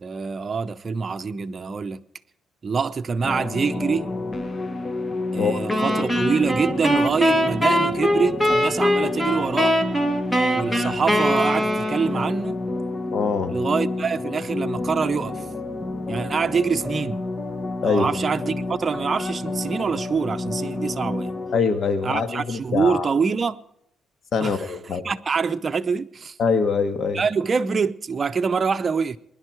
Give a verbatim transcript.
اه آه، ده فيلم عظيم جدا. هقول لك لقطة لما قعد يجري اه آه، فترة طويلة جدا لغاية ما دقنه كبرت والناس عمالة تجري وراه والصحافة قعدت تتكلم عنه، اه لغاية بقى في الآخر لما قرر يقف. يعني قعد يجري سنين، أو ما اعرفش ايوه قعد يجري فترة، ما اعرفش سنين ولا شهور عشان سنين دي صعبة يعني. ايوه ايوه قعد قعد مش عارف يجري شهور بتاع طويلة. سنه ولا حاجه. عارف انت الحتة دي؟ ايوه ايوه ايوه. دقنه كبرت وبعد كده مرة واحدة وقف.